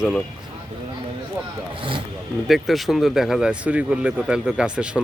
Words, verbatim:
দেখতে সুন্দর দেখা যায়, চুরি করলে তো তাহলে তো গাছের